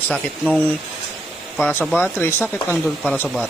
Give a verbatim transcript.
Sakit nung para sa battery, sakit lang doon para sa battery.